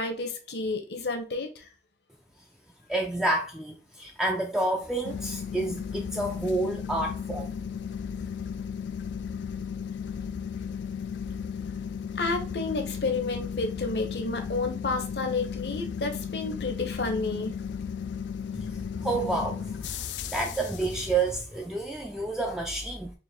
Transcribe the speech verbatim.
Is key, isn't it? Exactly. And the toppings is it's a whole art form. I've been experimenting with making my own pasta lately. That's been pretty funny. Oh wow. That's ambitious. Do you use a machine?